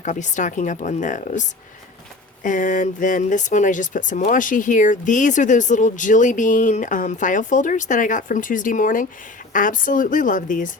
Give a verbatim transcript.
I'll be stocking up on those. And then this one, I just put some washi here. These are those little Jilly Bean um, file folders that I got from Tuesday Morning. Absolutely love these.